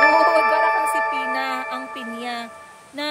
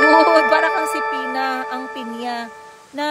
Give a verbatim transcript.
Oh, para kang si Pina, ang pinya.